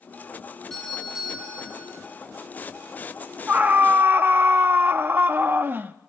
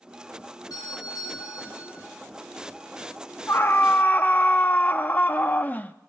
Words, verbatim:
(no speech)